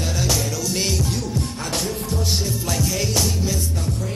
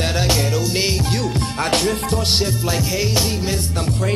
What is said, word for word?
that a ghetto need you. I drift or shift like hazy mist. I'm crazy.